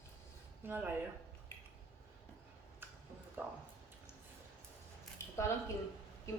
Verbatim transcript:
เนื้อไหลอ่ะต่อต่อต้องกินกิน